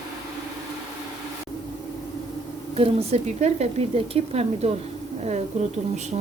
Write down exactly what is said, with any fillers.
Kırmızı biber ve bir de ki pomidor e, kurutulmuşluğum